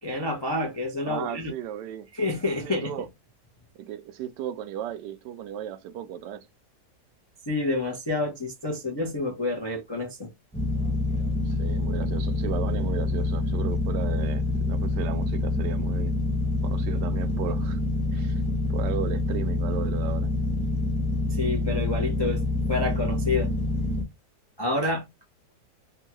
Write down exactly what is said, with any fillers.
Que en la paga, que eso no Ah, es sí, lo vi. Sí bueno. estuvo, y que sí estuvo con Ibai, y estuvo con Ibai hace poco otra vez. Sí, demasiado chistoso. Yo sí me pude reír con eso. Sí, muy gracioso. Sí, Bad Bunny es muy gracioso. Yo creo que fuera de la parte de la música sería muy conocido también por, por algo del streaming o algo de lo de ahora. Sí, pero igualito es- fuera conocido. Ahora,